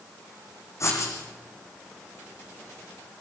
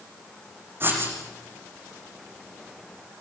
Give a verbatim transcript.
(no speech)